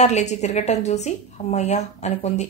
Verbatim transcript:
లేచి తిరగటం చూసి అమ్మయ్యా అనుకుంది.